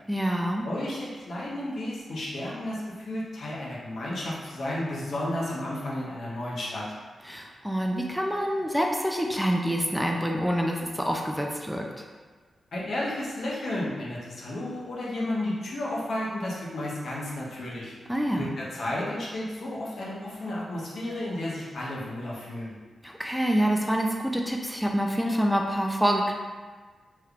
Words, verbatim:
Ja. Solche kleinen Gesten stärken das Gefühl, Teil einer Gemeinschaft zu sein, besonders am Anfang in einer neuen Stadt. Und wie kann man selbst solche kleinen Gesten einbringen, ohne dass es zu aufgesetzt wirkt? Ein ehrliches Lächeln, ein nettes Hallo oder jemandem die Tür aufhalten, das wirkt meist ganz natürlich. Ah ja. Mit der Zeit entsteht so oft eine offene Atmosphäre, in der sich alle wohler fühlen. Okay, ja, das waren jetzt gute Tipps. Ich habe mir auf jeden Fall mal ein paar vorge